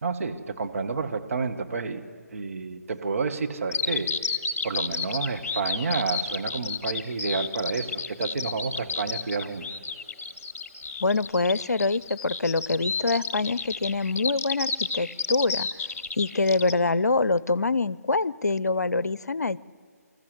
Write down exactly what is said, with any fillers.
No, sí, te comprendo perfectamente, pues, y, y te puedo decir, ¿sabes qué? Por lo menos España suena como un país ideal para eso. ¿Qué tal si nos vamos a España a estudiar juntos? Bueno, puede ser, oíste, porque lo que he visto de España es que tiene muy buena arquitectura y que de verdad lo, lo toman en cuenta y lo valorizan allí.